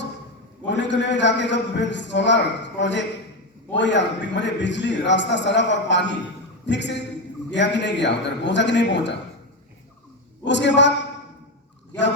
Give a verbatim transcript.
कोने कोने में जाके जब सोलर प्रोजेक्ट वो या मैंने बिजली, रास्ता, सड़क और पानी ठीक से गया कि नहीं गया, उधर पहुंचा कि नहीं पहुंचा। उसके बाद